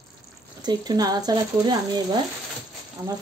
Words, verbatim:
তো একটু নাড়াচাড়া করে আমি এবার আমার